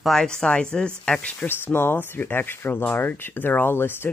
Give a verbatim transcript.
Five sizes, extra small through extra large. They're all listed